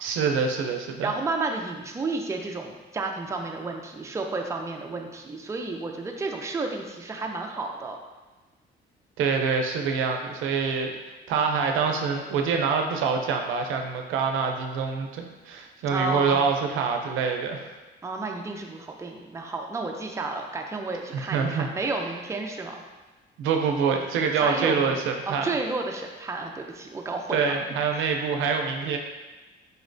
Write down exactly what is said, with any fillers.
是的，是的，是的。然后慢慢的引出一些这种家庭方面的问题、社会方面的问题，所以我觉得这种设定其实还蛮好的。对对，是这个样子。所以他还当时我记得拿了不少奖吧，像什么戛纳金钟奖或者说奥斯卡之类的。哦，那一定是部好电影。那好，那我记下了，改天我也去看一看。没有明天是吗？不不不，这个叫《坠落的审判》。哦，坠落的审判，对不起，我搞混了。对，还有那一部，还有明天。